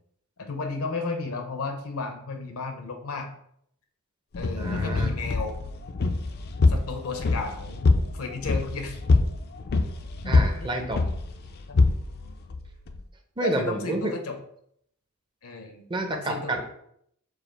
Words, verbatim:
แต่ทุกวันนี้ก็ไม่ค่อยมีแล้วเพราะว่าที่วางไม่มีบ้านมันรกมากเออแล้วก็มีแมวศัตรูตัวฉกาจเฟอร์นิเจอร์เยอะอ่าไล่ตกไม่แต่ผมรู้สึกน่าจะกลับกัน